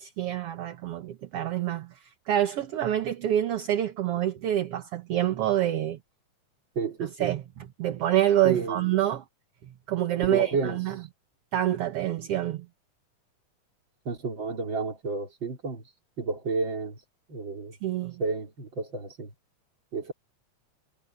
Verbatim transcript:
Sí, es verdad, como que te perdés más. Claro, yo últimamente estoy viendo series como, viste, de pasatiempo, de, Sí, no sí, sí. sé, de poner algo de Sí, fondo, como que no me tipo demanda Friends. tanta atención. Yo en su momento miraba muchos sitcoms, tipo Friends, eh, Sí. Seinfeld, cosas así. Y esas